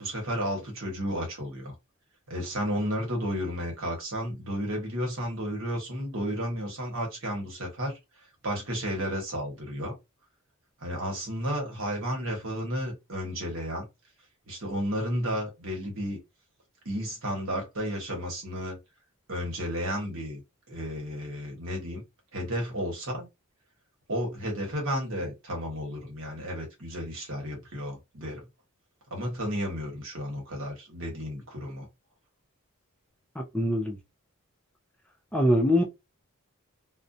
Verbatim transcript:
Bu sefer altı çocuğu aç oluyor. E, sen onları da doyurmaya kalksan, doyurabiliyorsan doyuruyorsun, doyuramıyorsan açken bu sefer başka şeylere saldırıyor. Hani aslında hayvan refahını önceleyen, işte onların da belli bir iyi standartta yaşamasını önceleyen bir e, ne diyeyim hedef olsa, o hedefe ben de tamam olurum. Yani evet, güzel işler yapıyor derim. Ama tanıyamıyorum şu an o kadar dediğin kurumu. Anladım. Anladım. Um